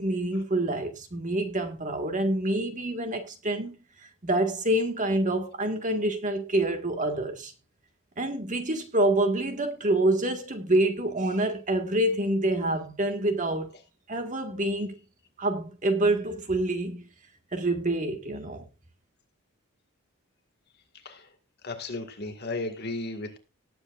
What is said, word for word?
meaningful lives, make them proud, and maybe even extend that same kind of unconditional care to others. And which is probably the closest way to honor everything they have done without ever being ab- able to fully repay it, you know. Absolutely, I agree with